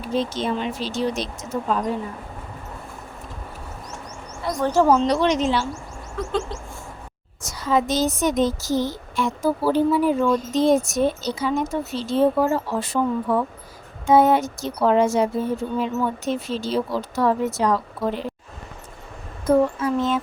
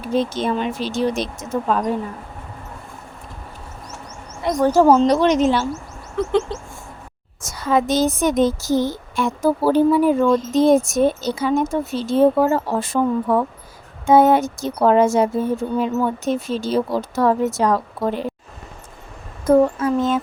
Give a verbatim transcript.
দেখবে কি আমার ভিডিও দেখতে তো পাবে না, তাই বইটা বন্ধ করে দিলাম। ছাদে এসে দেখি এত পরিমাণে রোদ দিয়েছে, এখানে তো ভিডিও করা অসম্ভব, তাই আর কি করা যাবে, রুমের মধ্যে ভিডিও করতে হবে যা করে। তো আমি